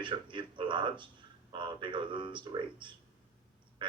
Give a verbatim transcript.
Eat a lot, uh, they're gonna lose the weight.